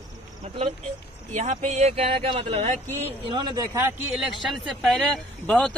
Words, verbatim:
मतलब यहाँ पे ये कहने का मतलब है कि इन्होंने देखा कि इलेक्शन से पहले बहुत